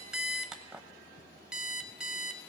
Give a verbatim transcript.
(no speech)